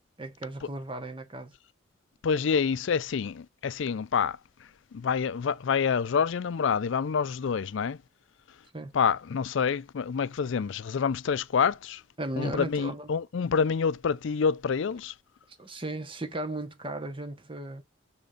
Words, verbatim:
É que queres reservar aí na casa. Pois é isso, é assim, é assim, pá, vai, vai, vai a Jorge e a namorada e vamos nós os dois, não é? Sim. Pá, não sei como é, como é que fazemos. Reservamos três quartos, É um melhor para mim, então. um, um para mim, outro para ti e outro para eles. Sim, se ficar muito caro, a gente.